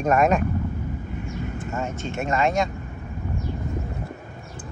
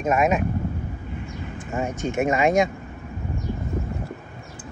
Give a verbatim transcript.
Cánh lái này. Đấy, chỉ cánh lái nhé.